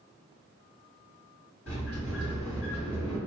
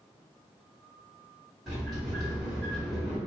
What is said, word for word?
(no speech)